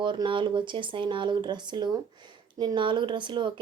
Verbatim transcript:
Four నాలుగు వచ్చేసాయి నాలుగు డ్రెస్సులు. నేను నాలుగు డ్రెస్సులు ఒకే